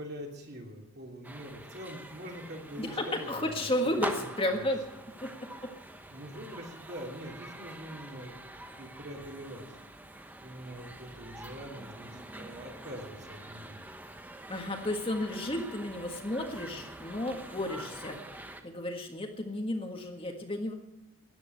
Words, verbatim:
Паллиативы, полумеры. В целом можно как бы... Хочешь что выбросить прям? Ну выбросить, да. Нет, здесь нужно именно преодолевать. Именно вот это желание отказываться. Ага, то есть он лежит, ты на него смотришь, но борешься. И говоришь, нет, ты мне не нужен, я тебя не...